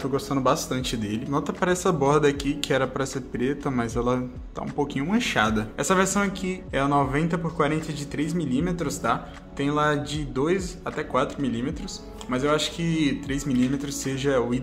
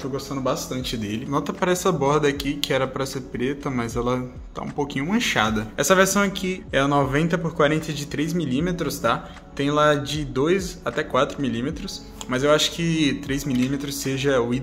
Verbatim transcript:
Tô gostando bastante dele. Nota para essa borda aqui, que era para ser preta, mas ela tá um pouquinho manchada. Essa versão aqui é a noventa por quarenta de três milímetros, tá? Tem lá de dois até quatro milímetros, mas eu acho que três milímetros seja o ideal.